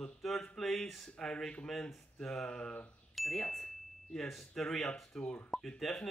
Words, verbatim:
The third place, I recommend the Riyadh. Yes, the Riyadh tour. You definitely